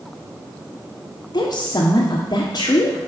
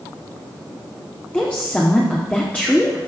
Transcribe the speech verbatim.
There's someone up that tree.